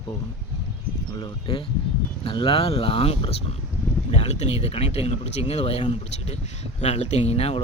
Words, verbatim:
போகணும். உள்ளே விட்டு நல்லா லாங் ப்ரெஸ் பண்ணணும். இப்படி அழுத்தினீங்க, இதை கனெக்டர் எங்கே பிடிச்சிங்க, இது ஒயர் எங்கே பிடிச்சிக்கிட்டு நல்லா அழுத்தினீங்கன்னா